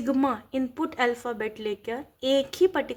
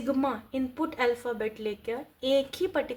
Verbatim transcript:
sigma input alphabet लेकर एक ही particular